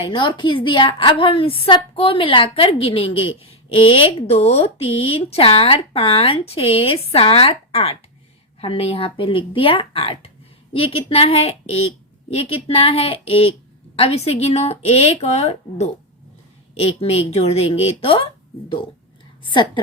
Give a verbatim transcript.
Line और खींच दिया। अब हम सबको मिलाकर गिनेंगे, एक दो तीन चार पाँच छः सात आठ, हमने यहाँ पे लिख दिया आठ। ये कितना है एक, ये कितना है एक। अब इसे गिनो, एक और दो, एक में एक जोड़ देंगे तो दो, सत्रह।